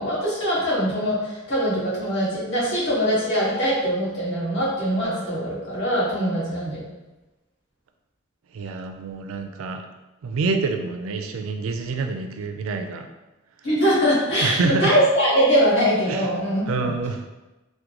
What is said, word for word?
私は多分とも多分というか友達だし、友達でありたいって思ってんだろうなっていうのは伝わるから、友達なんだよ。いやーもうなんか、もう見えてるもんね、一緒にディズニーランドに行く未来が。大したあれではないけど、うん。うん。